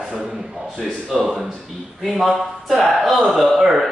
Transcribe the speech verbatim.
设定哦，所以是二分之一，可以吗？再来二的二